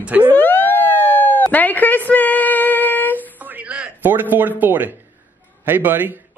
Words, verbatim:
Taste Merry Christmas! forty, look. forty, forty, forty. Hey, buddy.